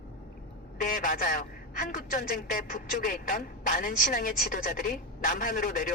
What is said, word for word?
네, 맞아요. 한국전쟁 때 북쪽에 있던 많은 신앙의 지도자들이 남한으로 내려